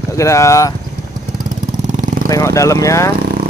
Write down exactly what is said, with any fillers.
Kita tengok dalamnya.